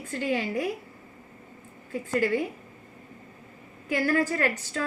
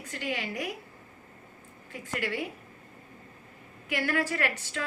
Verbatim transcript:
Fixed అండి, ఫిక్స్డ్వి. కింద వచ్చి రెడ్ స్టోన్